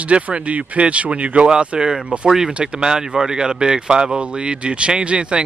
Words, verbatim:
different do you pitch when you go out there and before you even take the mound, you've already got a big five oh lead? Do you change anything